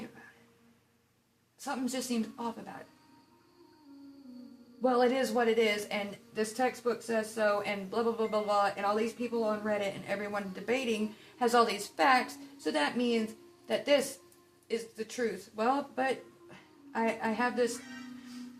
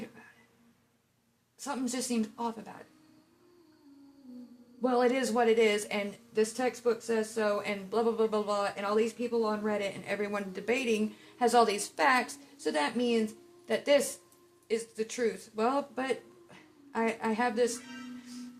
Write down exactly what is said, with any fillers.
about it. Something just seems off about it. Well, it is what it is, and this textbook says so, and blah, blah, blah, blah, blah, and all these people on Reddit and everyone debating has all these facts, so that means that this is the truth. Well, but I, I have this